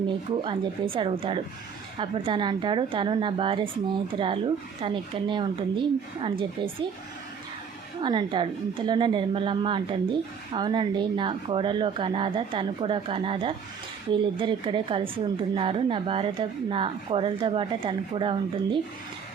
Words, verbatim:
మీకు అని చెప్పేసి అడుగుతాడు. అప్పుడు తను అంటాడు, తను నా భార్య స్నేహితురాలు, తను ఇక్కడనే ఉంటుంది అని చెప్పేసి అని అంటాడు. ఇంతలోనే నిర్మలమ్మ అంటుంది, అవునండి, నా కోడలు ఒక అనాథ, తను కూడా ఒక అనాథ, వీళ్ళిద్దరు ఇక్కడే కలిసి ఉంటున్నారు. నా భార్యతో నా కోడలతో పాటు తను కూడా ఉంటుంది.